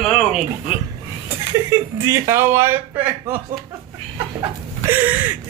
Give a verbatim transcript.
D I Y panel.